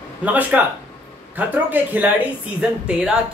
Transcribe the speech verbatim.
नमस्कार, खतरों के खिलाड़ी सीजन तेरह